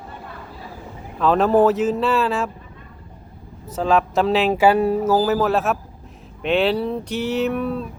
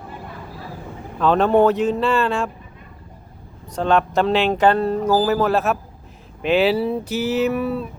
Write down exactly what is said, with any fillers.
เอานโมยืนหน้านะครับสลับตำแหน่งกันงงไปหมดแล้วครับเป็นทีม